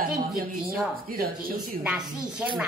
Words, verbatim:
近一钱吼，就是六四千嘛。